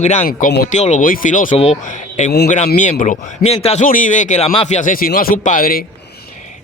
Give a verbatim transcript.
gran como teólogo y filósofo en un gran miembro. Mientras Uribe, que la mafia asesinó a su padre,